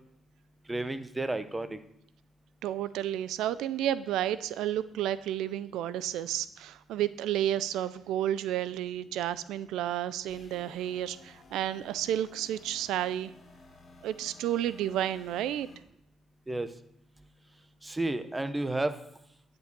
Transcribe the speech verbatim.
Cravings, they're iconic. Totally. South India brides uh, look like living goddesses with layers of gold jewelry, jasmine glass in their hair, and a silk rich sari. It's truly divine, right? Yes. See, and you have